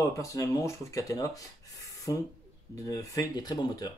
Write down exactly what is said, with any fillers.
Personnellement, je trouve qu'Athena font de, fait des très bons moteurs.